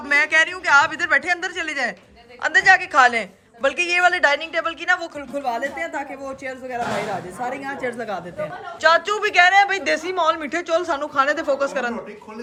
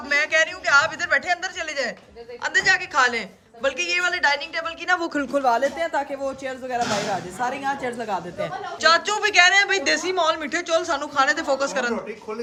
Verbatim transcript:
मैं कह रही हूँ कि आप इधर बैठे अंदर चले जाए, अंदर जाके खा लें। बल्कि ये वाले डाइनिंग टेबल की ना वो खुलवा लेते हैं ताकि वो चेयर्स वगैरह बाहर आ जाए, सारे यहाँ चेयर्स लगा देते हैं। चाचू भी कह रहे हैं भाई देसी मॉल मिठे चौल सानू खाने ते फोकस करन।